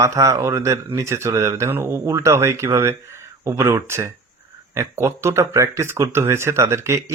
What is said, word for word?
মাথা ওদের নিচে চলে যাবে। দেখুন উল্টা হয়ে কিভাবে উপরে উঠছে। কতটা প্র্যাকটিস করতে হয়েছে তাদেরকে।